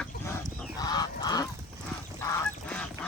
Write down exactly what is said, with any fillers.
(no speech)